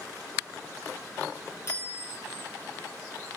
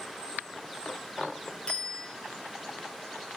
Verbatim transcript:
(no speech)